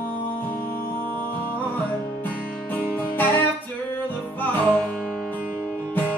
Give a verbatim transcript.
after the fall.